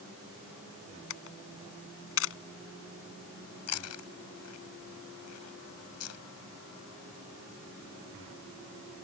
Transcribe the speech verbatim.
(no speech)